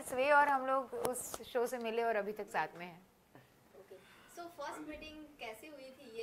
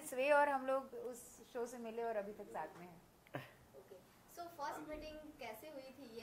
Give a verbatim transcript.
वे और हम लोग उस शो से मिले और अभी तक साथ में हैं। सो फर्स्ट मीटिंग कैसे हुई थी?